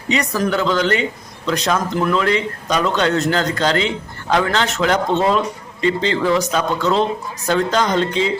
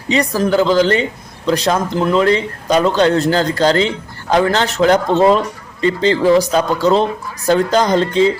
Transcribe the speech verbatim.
ಈ ಸಂದರ್ಭದಲ್ಲಿ ಪ್ರಶಾಂತ್ ಮುನ್ನೋಳಿ, ತಾಲೂಕಾ ಯೋಜನಾಧಿಕಾರಿ, ಅವಿನಾಶ್ ಹೊಳ್ಯಾಪ್ಪಗೋಳ್, ಪಿಪಿ ವ್ಯವಸ್ಥಾಪಕರು, ಸವಿತಾ ಹಲ್ಕಿ,